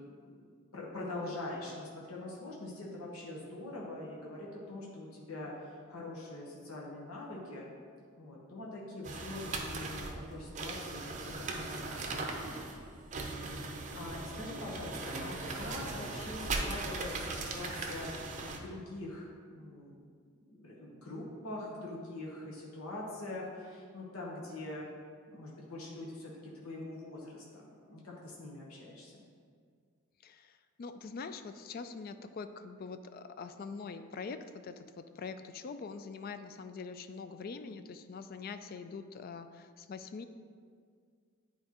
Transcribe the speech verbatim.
пр продолжаешь, несмотря на сложности, это вообще здорово и говорит о том, что у тебя хорошие социальные навыки. Вот. Ну, а такие вот сложные такой ситуации, А скажи, пожалуйста, как вообще складывается ситуация в других, м, р группах, в других ситуациях, ну, там, где, может быть, больше люди все-таки твоего возраста? Как ты с ними общаешься? Ну, ты знаешь, вот сейчас у меня такой как бы вот а, основной проект, вот этот вот проект учебы, он занимает на самом деле очень много времени. То есть у нас занятия идут а, с восьми